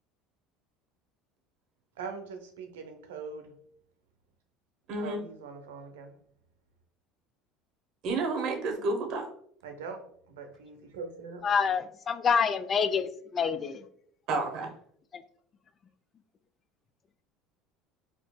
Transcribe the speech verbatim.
I'm just speaking in code. Oh, Mm-hmm. he's on the phone again. You know who made this Google Doc? I don't, but he, he posted it up. Uh, some guy in Vegas made it. Oh, okay.